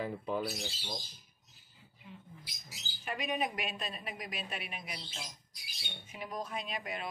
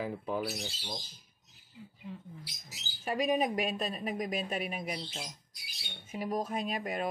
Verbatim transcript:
Kind of pollen na smoke. Mm-mm. Sabi nung nagbenta, nagbebenta rin ng ganito. Yeah. Sinubukan niya pero